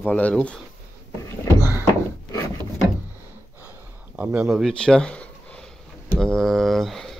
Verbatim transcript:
walerów, a mianowicie e,